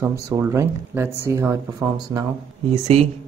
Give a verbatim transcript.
some soldering. Let's see how it performs now. You see